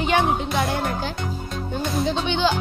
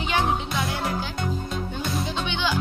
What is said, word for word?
കിട്ടും കടയിൽ നിന്നൊക്കെ. എന്നിട്ടിപ്പോൾ ഇത്